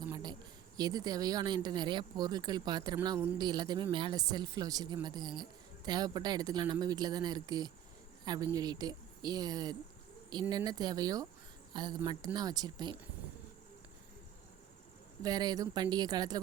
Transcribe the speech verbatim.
மாட்டேன். எது தேவையோ, ஆனால் என்கிட்ட நிறையா பொருட்கள் பாத்திரம்லாம் உண்டு. எல்லாத்தையுமே மேலே செல்ஃபில் வச்சுருக்கேன் பார்த்துக்கோங்க. தேவைப்பட்டால் எடுத்துக்கலாம், நம்ம வீட்டில் தானே இருக்குது அப்படின்னு சொல்லிட்டு என்னென்ன தேவையோ அது மட்டும்தான் வச்சுருப்பேன். வேறு எதுவும் பண்டிகை காலத்தில்